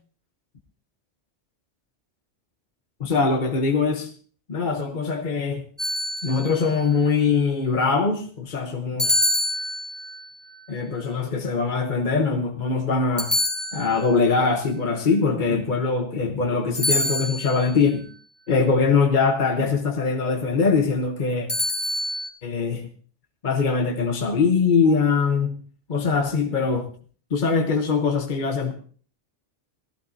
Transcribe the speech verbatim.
O sea, lo que te digo es, nada, son cosas que nosotros somos muy bravos, o sea, somos eh, personas que se van a defender, no, no nos van a, a doblegar así por así, porque el pueblo, eh, bueno, lo que sí tiene el pueblo es mucha valentía. El gobierno ya, está, ya se está saliendo a defender, diciendo que eh, básicamente que no sabían, cosas así, pero tú sabes que esas son cosas que ellos hacen